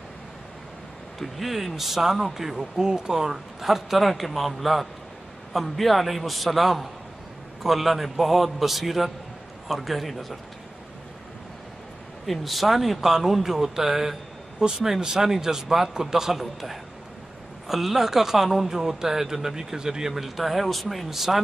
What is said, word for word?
तो ये इंसानों के हुकूक और हर तरह के मामलात अंबिया अलैहिमुस्सलाम को अल्लाह ने बहुत बसीरत और गहरी नज़र दी। इंसानी कानून जो होता है उसमें इंसानी जज्बात को दखल होता है। अल्लाह का कानून जो होता है, जो नबी के ज़रिए मिलता है, उसमें इंसान